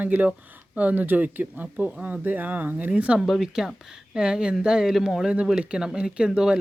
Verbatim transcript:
ആണെങ്കിലോ എന്ന് ചോദിക്കും. അപ്പോൾ അത് ആ അങ്ങനെയും സംഭവിക്കാം. എന്തായാലും മോളെ ഒന്ന് വിളിക്കണം, എനിക്കെന്തോ